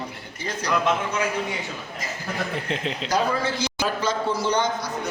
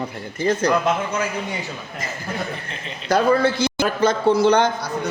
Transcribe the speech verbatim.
থাকে, ঠিক আছে? তারপর হলো কি প্লাগ কোনগুলা